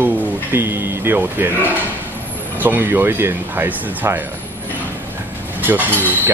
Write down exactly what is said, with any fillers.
第六天，终于有一点台式菜了，就是